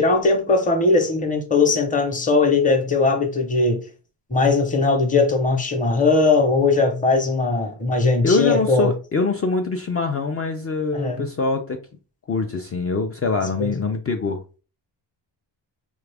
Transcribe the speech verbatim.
tirar um tempo com a família, assim, que a gente falou, sentar no sol ali, deve ter o hábito de, mais no final do dia, tomar um chimarrão, ou já faz uma, uma jantinha. Eu, já não com... sou, eu não sou muito do chimarrão, mas uh, é. o pessoal até que curte, assim. Eu, sei lá, não me, não me pegou.